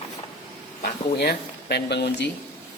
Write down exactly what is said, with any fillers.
pakunya, pen pengunci